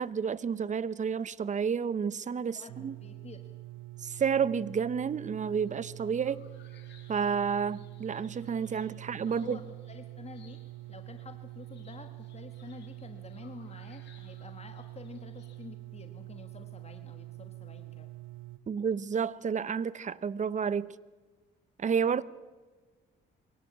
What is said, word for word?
دلوقتي متغير بطريقة مش طبيعية، ومن السنة للسنة سعره بيتجنن، ما بيبقاش طبيعي. فلا انا شايفة ان انتي عندك حق برضو. هو في خلال السنة دي لو كان حط فلوسه في دهب في خلال السنة دي كان زمانه معاه، هيبقى معاه أكتر من تلاتة وستين بكتير، ممكن يوصلوا سبعين أو يوصلوا سبعين كمان. بالظبط، لا عندك حق، برافو عليكي. هي برضو